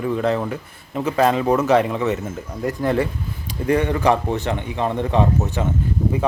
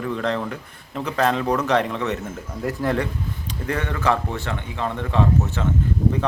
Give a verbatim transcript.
ഒരു വീടായതുകൊണ്ട് നമുക്ക് പാനൽ ബോർഡും കാര്യങ്ങളൊക്കെ വരുന്നുണ്ട്. എന്താ വെച്ച് കഴിഞ്ഞാൽ ഇത് ഒരു കാർ പോർച്ചാണ്, ഈ കാണുന്ന ഒരു കാർ പോർച്ചാണ്. അപ്പോൾ ഈ